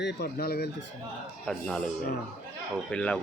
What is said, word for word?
పద్నాలుగు వేలు తీసుకున్నాను. పద్నాలుగు వేలు ఓ పిల్ల